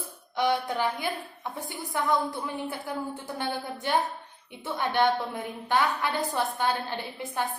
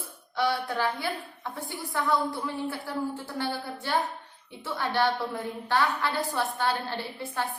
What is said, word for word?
uh, terakhir, apa sih usaha untuk meningkatkan mutu tenaga kerja? Itu ada pemerintah, ada swasta, dan ada investasi.